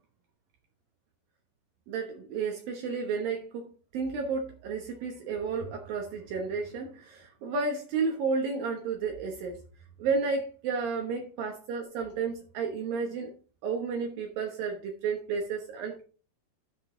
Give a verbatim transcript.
That especially when I cook, think about recipes evolve across the generation while still holding on to the essence. When I uh, make pasta, sometimes I imagine how many people at different places and